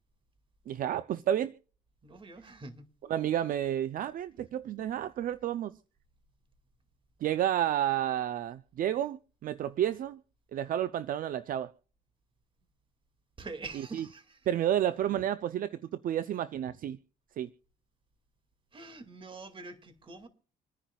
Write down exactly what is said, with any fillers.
Y dije, ah, pues está bien. No fui yo. Una amiga me dice, ah, ven, te quiero presentar. Ah, perfecto, vamos. Llega, llego, me tropiezo y le jalo el pantalón a la chava. Y sí, terminó de la peor manera posible que tú te pudieras imaginar. Sí, sí. No, pero es que, ¿cómo?